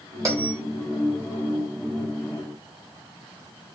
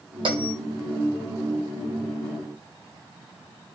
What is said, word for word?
(no speech)